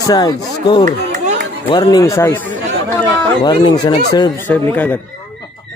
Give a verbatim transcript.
Side, score, warning size, warning sa nag-serve, serve ni kagat.